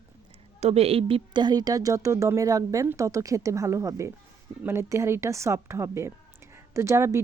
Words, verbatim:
তবে এই বিফ তেহারিটা যত দমে রাখবেন তত খেতে ভালো হবে, মানে তেহারিটা সফট হবে। তো যারা